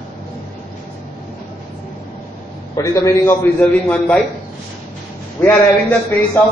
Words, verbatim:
What is the meaning of reserving one byte? We are having the space of